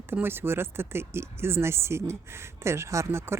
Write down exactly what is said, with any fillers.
Комусь виростити і із насіння. Теж гарна кормість.